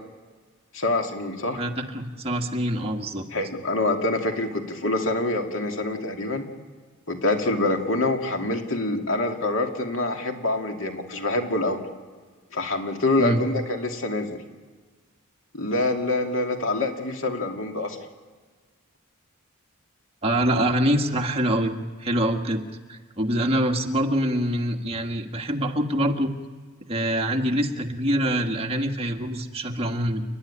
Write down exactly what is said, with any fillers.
سبع سنين صح؟ آه، داخل سبع سنين، اه بالظبط. حلو. انا وقتها انا فاكر كنت في اولى ثانوي او تانية ثانوي تقريبا. كنت قاعد في البلكونه وحملت ال... انا قررت ان انا احب عمرو دياب، ما كنتش بحبه الاول. فحملت له الالبوم ده، امم كان لسه نازل. لا لا لا لا، اتعلقت بيه بسبب الالبوم ده اصلا. آه لا، أغانيه صراحة حلوة أوي، حلوة أوي بجد. وبز- أنا بس برضو من من يعني بحب أحط برضو، آه عندي لستة كبيرة لأغاني فيروز بشكل عمومي.